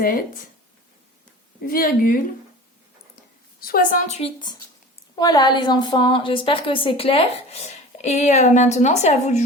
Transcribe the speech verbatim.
sept virgule soixante-huit. Voilà les enfants, j'espère que c'est clair. Et euh, maintenant c'est à vous de jouer.